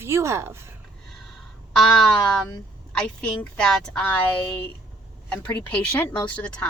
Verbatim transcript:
you have? Um, I think that I am pretty patient most of the time.